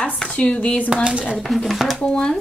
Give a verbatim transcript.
As to these ones are the pink and purple ones.